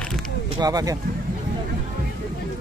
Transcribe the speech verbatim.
Tuku apa, Ken?